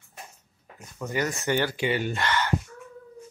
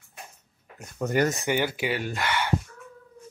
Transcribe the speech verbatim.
Podría ser que el